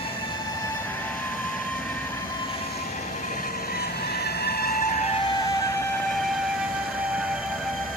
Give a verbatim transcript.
(no speech)